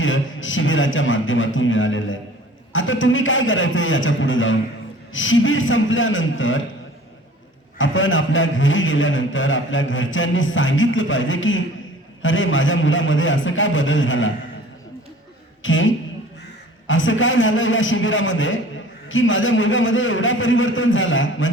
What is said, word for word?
शिबिराच्या माध्यमातून मिळालेलं आहे। आता तुम्ही काय करायचं याच्या पुढे जाऊन, शिबिर संपल्यानंतर आपण आपल्या घरी गेल्यानंतर आपल्या घरच्यांनी सांगितलं पाहिजे की अरे माझ्या मुलामध्ये असं काय बदल झाला, की असं काय झालं या शिबिरामध्ये की माझ्या मुलामध्ये एवढा परिवर्तन झाला।